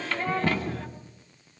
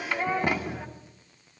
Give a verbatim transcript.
(no speech)